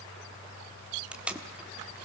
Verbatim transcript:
(no speech)